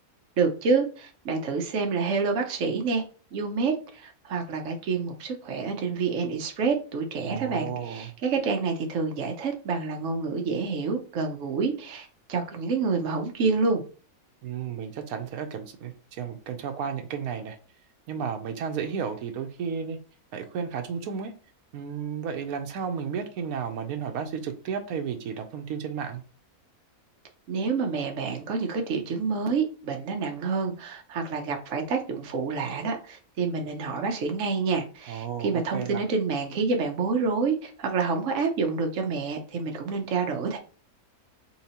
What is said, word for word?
Được chứ, bạn thử xem là Hello Bác sĩ nè, YouMed hoặc là cả chuyên mục sức khỏe ở trên vê en Express tuổi trẻ đó bạn. Ồ, Các cái trang này thì thường giải thích bằng là ngôn ngữ dễ hiểu, gần gũi cho những cái người mà không chuyên luôn. ừm, mình chắc chắn sẽ kiểm s chèm kiểm tra qua những kênh này này. Nhưng mà mấy trang dễ hiểu thì đôi khi đi lại khuyên khá chung chung ấy. Ừm, vậy làm sao mình biết khi nào mà nên hỏi bác sĩ trực tiếp thay vì chỉ đọc thông tin trên mạng? Nếu mà mẹ bạn có những cái triệu chứng mới, bệnh nó nặng hơn hoặc là gặp phải tác dụng phụ lạ đó thì mình nên hỏi bác sĩ ngay nha. Ồ, Khi mà ô thông tin ở bạn. trên mạng khiến cho bạn bối rối hoặc là không có áp dụng được cho mẹ thì mình cũng nên trao đổi